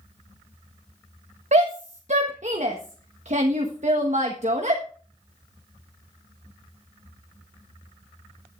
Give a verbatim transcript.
Mister Penis, can you fill my donut?